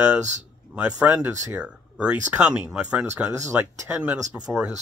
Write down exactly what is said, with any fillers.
says, my friend is here, or he's coming. My friend is coming. This is like ten minutes before his